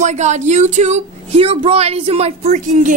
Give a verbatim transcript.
Oh my god, YouTube, Herobrine is in my freaking game.